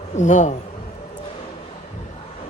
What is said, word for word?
না